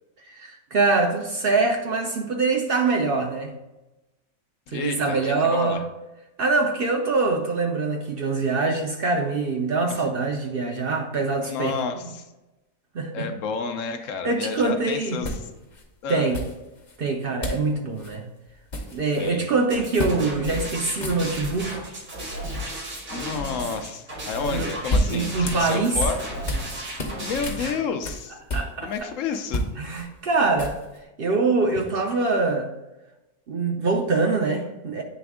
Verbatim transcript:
Cara, tudo certo, mas assim, poderia estar melhor, né? Poderia estar Eita, o que que rola? melhor. Ah, não, porque eu tô, tô lembrando aqui de umas viagens, cara, me, me dá uma saudade de viajar, apesar dos perrengues. Nossa, é bom, né, cara? Eu te Viajar tem contei. seus. Ah, Tem, tem, cara, é muito bom, né? É, eu te tem. contei que eu já esqueci meu notebook Nossa, aonde? Como assim? em Saiu Paris. fora? Meu Deus! Como é que foi isso? Cara, eu, eu tava voltando, né?